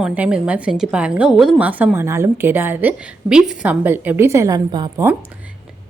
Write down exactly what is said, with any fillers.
One time இது மாதிரி செஞ்சு பாருங்கள், ஒரு மாதம் ஆனாலும் கெடாது. பீஃப் சம்பல் எப்படி செய்யலான்னு பார்ப்போம்.